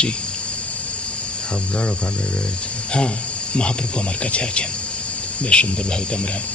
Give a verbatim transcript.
জি, আপনার ওখানে রয়েছে। হ্যাঁ, মহাপ্রভু আমার কাছে আছেন। বেশ সুন্দরভাবে আমরা